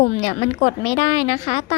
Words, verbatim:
ปุ่มเนี่ยมันกดไม่ได้นะคะ